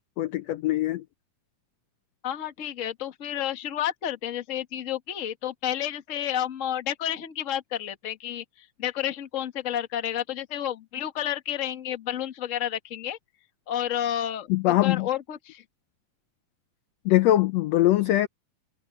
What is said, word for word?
कोई दिक्कत नहीं है। हाँ हाँ ठीक है, तो फिर अ, शुरुआत करते हैं जैसे चीजों की। तो पहले जैसे हम डेकोरेशन की बात कर लेते हैं कि डेकोरेशन कौन से कलर का रहेगा। तो जैसे वो ब्लू कलर के रहेंगे, बलून्स वगैरह रखेंगे। और अ, वहाँ अगर और कुछ। देखो, बलून्स है,